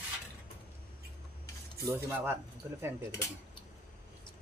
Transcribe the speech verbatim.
รู้ใช่ไหมว่าเพื่อนแฟนเจอกัน